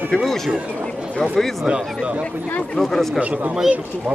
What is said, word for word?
Ты выучил? Ты алфавит знаешь? Да, да. Ну-ка расскажи.